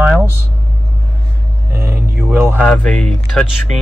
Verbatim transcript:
miles, and you will have a touchscreen